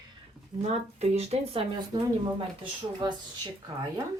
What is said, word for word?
На тиждень самі основні моменти, що вас чекає.